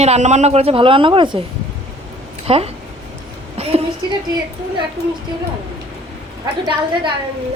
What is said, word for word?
রান্না বান্না করেছে, ভালো রান্না করেছে। হ্যাঁ মিষ্টিটা একটু একটু মিষ্টি হলো, একটু ডাল দিয়ে